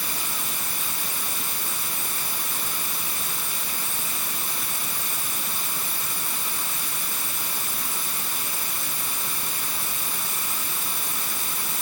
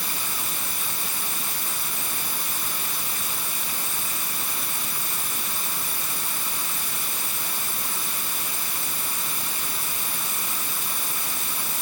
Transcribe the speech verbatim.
(no speech)